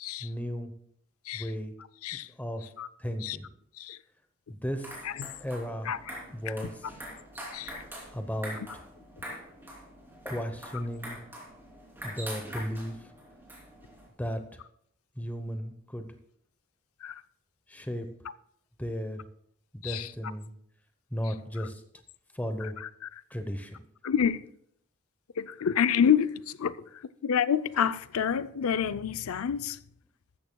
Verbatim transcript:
new way of thinking. This era was about questioning the belief that human could shape their destiny, not just follow tradition. And right after the Renaissance,